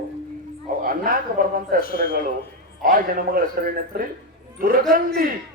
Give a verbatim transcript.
ಅನ್ನಾಕ ಬರುವಂತ ಹೆಸರುಗಳು ಆ ಜನ್ಮಗಳ ಹೆಸರೇನೈತ್ರಿ ದುರ್ಗಂಧಿ